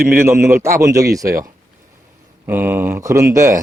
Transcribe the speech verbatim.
밀리미터 넘는 걸 따본 적이 있어요. 어, 그런데